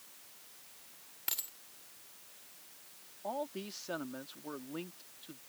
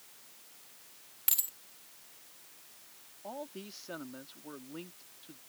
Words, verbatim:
All these sentiments were linked to